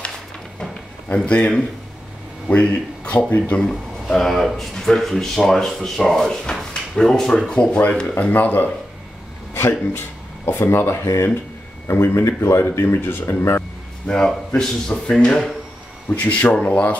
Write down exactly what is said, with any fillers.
And then we copied them uh, virtually size for size. We also incorporated another patent off another hand, and we manipulated the images and married. Now this is the finger which is shown in the last